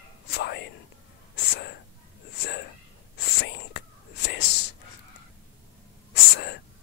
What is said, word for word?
find the, the, think, this, the,